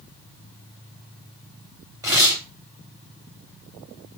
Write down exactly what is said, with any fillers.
(no speech)